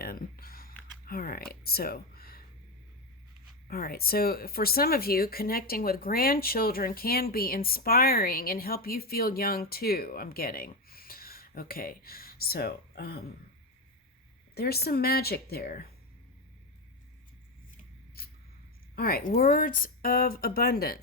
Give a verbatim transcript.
in. All right, so, all right, so for some of you, connecting with grandchildren can be inspiring and help you feel young too, I'm getting. Okay, so um, there's some magic there. All right, words of abundance.